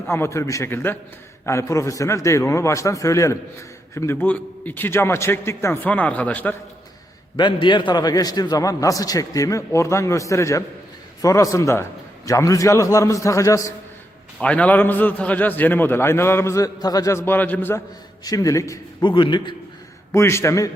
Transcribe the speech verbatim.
amatör bir şekilde. Yani profesyonel değil, onu baştan söyleyelim. Şimdi bu iki cama çektikten sonra arkadaşlar ben diğer tarafa geçtiğim zaman nasıl çektiğimi oradan göstereceğim. Sonrasında cam rüzgarlıklarımızı takacağız. Aynalarımızı da takacağız. Yeni model aynalarımızı takacağız bu aracımıza. Şimdilik bugünlük bu işlemi